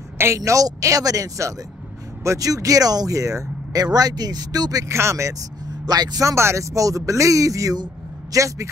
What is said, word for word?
Ain't no evidence of it. But you get on here and write these stupid comments like somebody's supposed to believe you just because